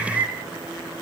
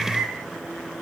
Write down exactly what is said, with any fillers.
(no speech)